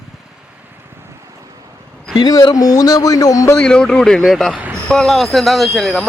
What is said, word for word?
ഇനി വേറെ മൂന്ന് പോയിന്റ് ഒമ്പത് കിലോമീറ്റർ കൂടെ ഉണ്ട് കേട്ടോ. ഇപ്പോൾ ഉള്ള അവസ്ഥ എന്താണെന്ന് വെച്ചാൽ നമ്മൾ